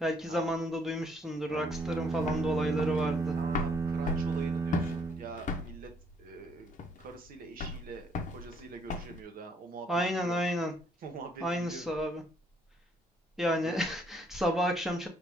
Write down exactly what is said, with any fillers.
Belki zamanında duymuşsundur. Rockstar'ın falan da olayları vardı. Ha, crunch olayını diyorsun. Ya millet e, karısıyla, eşiyle, kocasıyla görüşemiyordu ha. O muhabbet. Aynen aynen. O muhabbet Aynısı biliyorum. abi. Yani sabah akşam